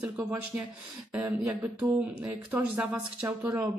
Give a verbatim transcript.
tylko właśnie jakby tu ktoś za Was chciał to robić.